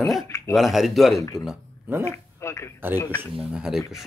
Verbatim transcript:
నాన్న ఇవాళ హరిద్వార్ వెళ్తున్నా నాన్న. హరే కృష్ణ నాన్న, హరే కృష్ణ.